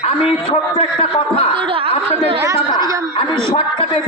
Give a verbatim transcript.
আমি ছোট্ট একটা কথা আপনাদের আমি শর্টকাটে